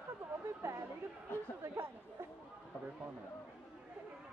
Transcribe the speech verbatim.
他怎么被摆了一个姿势的感觉？特别方便。